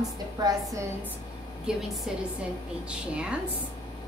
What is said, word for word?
the presence, giving citizen a chance